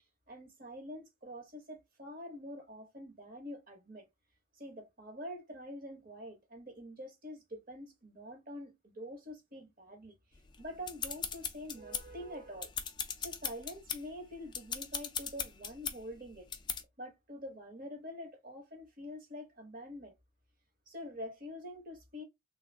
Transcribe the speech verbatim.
and silence crosses it far more often than you admit. See, the power thrives in quiet, and the injustice depends not on those who speak badly, but on those who say nothing at all. So, silence may feel dignified to the one holding it, but to the vulnerable, it often feels like abandonment. So, refusing to speak